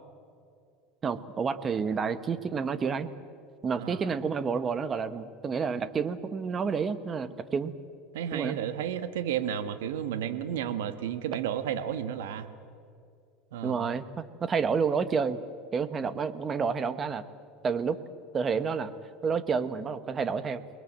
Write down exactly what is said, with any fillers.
Không, Bộ Watch thì đại chiếc chức năng nó chưa thấy, mà cái chức năng của Marvel nó gọi là, tôi nghĩ là đặc trưng á, Phúc nói với đấy á, nó là đặc trưng. Thấy hay là thấy cái game nào mà kiểu mình đang đánh nhau mà thì cái bản đồ nó thay đổi gì nó lạ. À. Đúng rồi, nó thay đổi luôn lối chơi, kiểu thay đổi bản đồ thay đổi cái là từ lúc từ thời điểm đó là cái lối chơi của mình bắt đầu phải thay đổi theo.